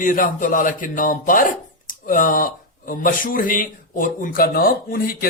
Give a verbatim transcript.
रहमतुल्लाह अलैह के नाम पर मशहूर हैं और उनका नाम उन्हीं के